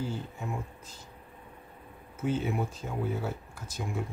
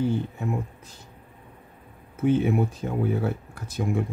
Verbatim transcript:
브이에모티 브이에모티하고 얘가 같이 연결돼